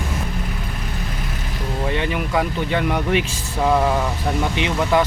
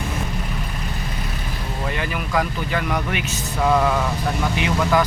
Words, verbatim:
So ayan yung kanto dyan mga Guwiks sa San Mateo, Batas.